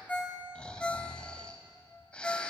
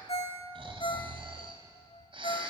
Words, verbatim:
(no speech)